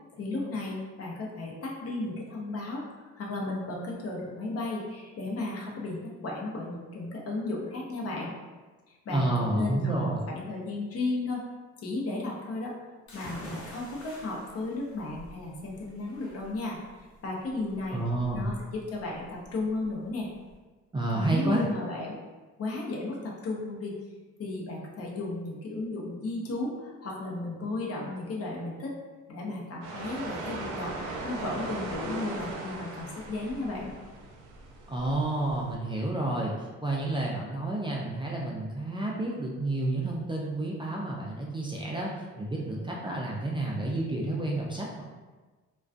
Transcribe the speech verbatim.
Thì lúc này bạn có thể tắt đi những cái thông báo hoặc là mình bật cái chế độ máy bay để mà không có bị ngắt quãng bởi những những cái ứng dụng khác nha bạn. Bạn cũng Ờ, nên đúng chọn một rồi. khoảng thời gian riêng thôi, chỉ để đọc thôi đó, mà mình không có kết hợp với lướt mạng hay là xem tin nhắn được đâu nha. Và cái điều này Ờ, nó sẽ giúp cho bạn tập trung hơn nữa nè. ờ, Còn hay nếu như quá! mà bạn quá dễ mất tập trung luôn đi, thì bạn có thể dùng những cái ứng dụng ghi chú hoặc là mình bôi đọng những cái đoạn mình thích để mà cảm thấy là cái việc đọc nó vẫn gần gũi như là khi mà cầm sách giấy nha bạn. Ồ, mình hiểu rồi. Qua những lời bạn nói nha, mình thấy là mình khá biết được nhiều những thông tin quý báu mà bạn đã chia sẻ đó. Mình biết được cách á làm thế nào để duy trì thói quen đọc sách